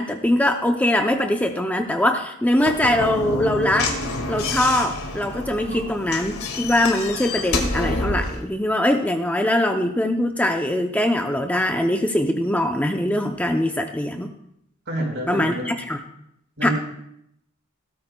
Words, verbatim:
แต่ปิงก็โอเคแหละไม่ปฏิเสธตรงนั้นแต่ว่าในเมื่อใจเราเรารักเราชอบเราก็จะไม่คิดตรงนั้นคิดว่ามันไม่ใช่ประเด็นอะไรเท่าไหร่ปิงคิดว่าเอ้ยอย่างน้อยแล้วเรามีเพื่อนคู่ใจเออแก้เหงาเราได้อันนี้คือสิ่งที่ปิงมองนะในเรื่องของการมีสัตว์เลี้ยงประมาณนี้ค่ะค่ะ